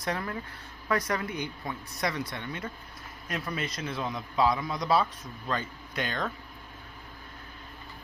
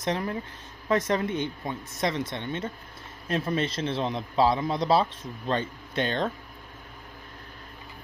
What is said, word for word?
centimeter by seventy-eight point seven centimeter. Information is on the bottom of the box right there.